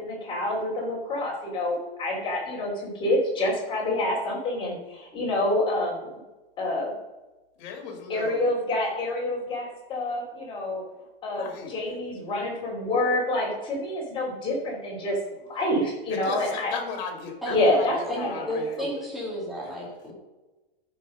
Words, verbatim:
and the cows with the lacrosse. You know, I've got, you know, two kids. Jess probably has something, and you know, um, uh, yeah, it was Ariel's got Ariel's got stuff. You know, uh, right. Jamie's running from work. Like, to me, it's no different than just life. You know, and, and I, that's what I get. Yeah, that's the thing too is that like.